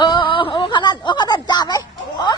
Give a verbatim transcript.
เออเออขนาดเออขนาดจับเลย